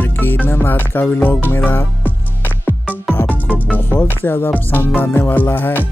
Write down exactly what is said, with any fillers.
यकीनन आज का व्लॉग मेरा आपको बहुत ज़्यादा पसंद आने वाला है।